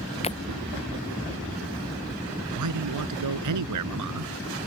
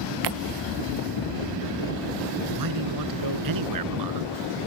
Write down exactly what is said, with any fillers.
Why do you want to go anywhere, Mama?